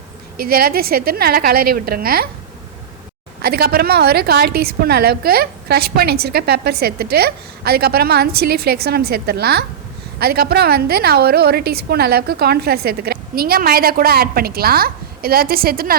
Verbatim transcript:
இது எல்லாத்தையும் சேர்த்துட்டு நல்லா கலரி விட்டுருங்க. அதுக்கப்புறமா ஒரு கால் டீஸ்பூன் அளவுக்கு க்ரஷ் பண்ணி வச்சுருக்க பெப்பர் சேர்த்துட்டு அதுக்கப்புறமா வந்து சில்லி ஃப்ளேக்ஸும் நம்ம சேர்த்துடலாம். அதுக்கப்புறம் வந்து நான் ஒரு ஒரு டீஸ்பூன் அளவுக்கு கார்ன்ஃப்ளவர் சேர்த்துக்கிறேன். நீங்கள் மைதா கூட ஆட் பண்ணிக்கலாம். எல்லாத்தையும் சேர்த்துட்டு